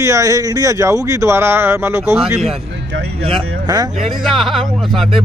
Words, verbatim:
ਇਹ ਇੰਡੀਆ ਜਾਊਗੀ ਦੁਬਾਰਾ ਮੰਨ ਲਓ ਕਹੂਗੀ ਵੀ ਹੈ ਜਿਹੜੀ ਦਾ ਸਾਡੇ